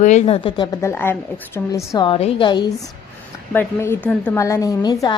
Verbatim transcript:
वेळ नव्हता त्याबद्दल I am extremely sorry guys. But मी इथून तुम्हाला नेहमीच